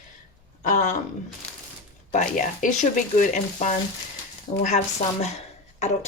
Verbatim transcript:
Um, but yeah, it should be good and fun. We'll have some adult